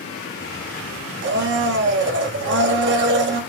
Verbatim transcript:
Uh, uh,